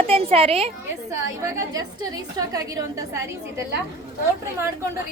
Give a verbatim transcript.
ಮತ್ತೇನ್ ಸ್ಯಾರಿ? ಎಸ್, ಇವಾಗ just restock ಆಗಿರುವಂತ ಸ್ಯಾರೀಸ್ ಇದೆಲ್ಲ. ಆರ್ಡರ್ ಮಾಡ್ಕೊಂಡು